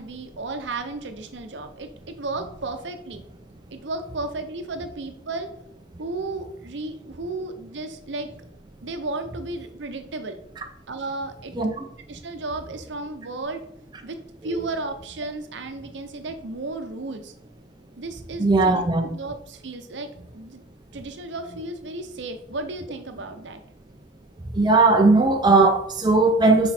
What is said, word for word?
we all have in traditional job. It it worked perfectly. It worked perfectly for the people who re who just like they want to be predictable. Uh it Traditional job is from a world with fewer options, and we can say that more rules. This is Yeah, yeah. traditional jobs feels like traditional jobs feels very safe. What do you think about that? Yeah, you know, uh, so when you